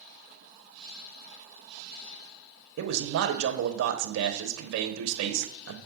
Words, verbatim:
It was not a jumble of dots and dashes conveying through space, a